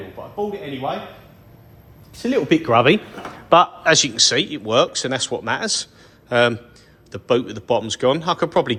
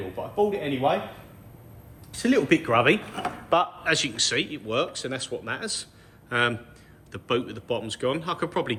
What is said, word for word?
but I bought it anyway. It's a little bit grubby, but as you can see, it works, and that's what matters. Um, the boot at the bottom's gone. I could probably